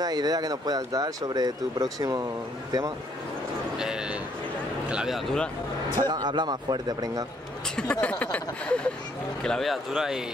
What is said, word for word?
¿Una idea que nos puedas dar sobre tu próximo tema? Eh, que la vida es dura. Habla, habla más fuerte, pringa. Que la vida es dura y...